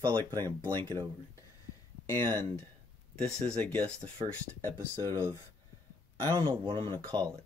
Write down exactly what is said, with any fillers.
felt like putting a blanket over it. And this is, I guess, the first episode of, I don't know what I'm going to call it.